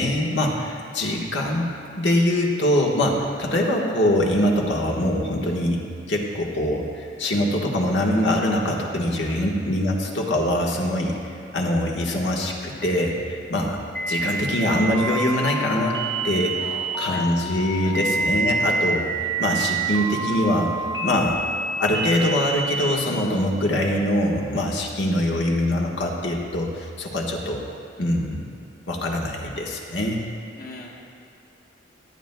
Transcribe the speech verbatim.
ね。まあ、時間で言うと、まあ、例えばこう、今とかはもう本当に結構こう、仕事とかも波がある中、特にじゅうにがつとかはすごい、あの、忙しくて、まあ、時間的にはあんまり余裕がないかなって感じですね。あと、まあ、資金的には、まあ、ある程度はあるけど、そのどのくらいの、まあ、資金の余裕なのかっていうと、そこはちょっと、うん、わからないですね。